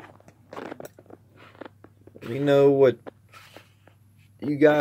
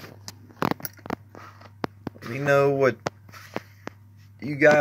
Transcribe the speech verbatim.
Let me know what you guys